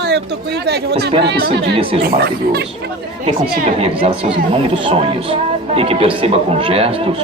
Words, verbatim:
Espero que seu dia seja maravilhoso, que consiga realizar seus inúmeros sonhos e que perceba com gestos